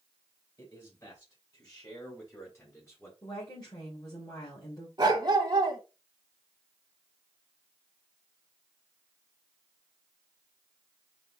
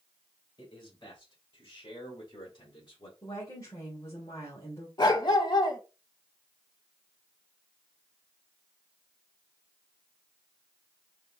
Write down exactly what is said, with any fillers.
It is best to share with your attendants what... The wagon train was a mile in the...